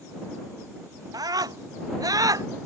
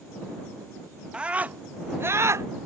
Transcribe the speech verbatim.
Ah! Ah!